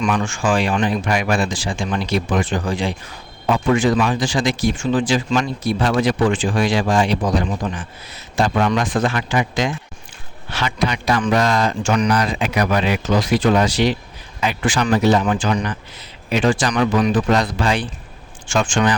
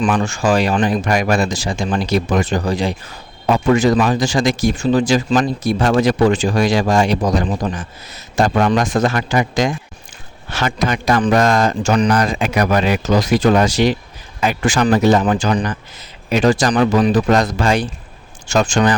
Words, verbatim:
মানুষ হয়, অনেক ভাই ব্রাদারদের সাথে মানে কি পরিচয় হয়ে যায়। অপরিচিত মানুষদের সাথে কী সুন্দর যে মানে কীভাবে যে পরিচয় হয়ে যায় বা এ বলার মতো না। তারপর আমরা আস্তে আস্তে হাঁটতে হাঁটতে হাঁটতে হাঁটতে আমরা ঝর্নার একেবারে ক্লোজলি চলে আসি। একটু সামনে গেলে আমার ঝর্না। এটা হচ্ছে আমার বন্ধু প্লাস ভাই। সবসময়